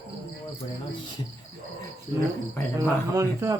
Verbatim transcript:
โอ้ยบ่ได้เนาะขี่ขี่ขึ้นไปมามอนิเตอร์